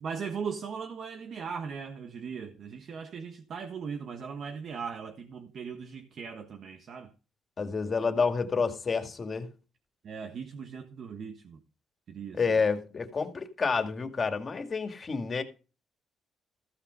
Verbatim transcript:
Mas a evolução ela não é linear, né? Eu diria. A gente, eu acho que a gente tá evoluindo, mas ela não é linear. Ela tem um períodos de queda também, sabe? Às vezes ela dá um retrocesso, né? É, ritmos dentro do ritmo, diria assim. É, é complicado, viu, cara? Mas enfim, né?